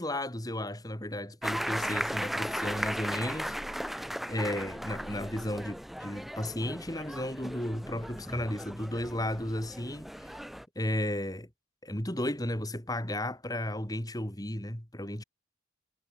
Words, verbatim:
lados, eu acho, na verdade, pelo que eu sei assim, na profissão, mais ou menos, é, na, na visão de, do paciente e na visão do, do próprio psicanalista, dos dois lados, assim, é, é muito doido, né? Você pagar para alguém te ouvir, né? Para alguém te